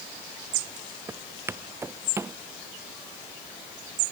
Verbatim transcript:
(no speech)